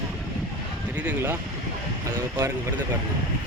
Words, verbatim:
தெரியுதுங்களா? அதை பாருங்கள், வருது பாருங்கள்.